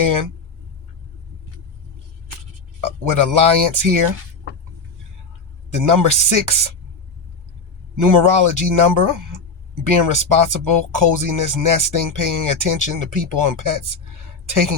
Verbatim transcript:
And with Alliance here, the number six numerology number, being responsible, coziness, nesting, paying attention to people and pets, taking